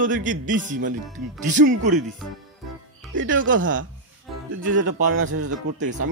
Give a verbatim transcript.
ওদেরকে দিছি, মানে ডিসুম করে দিছি। এটাও কথা, যে যেটা পারে না সেটা করতে গেছে।